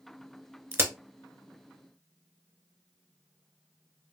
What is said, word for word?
(no speech)